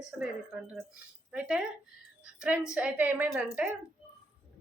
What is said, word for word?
ఇది అంటారు. అయితే ఫ్రెండ్స్ అయితే ఏమైందంటే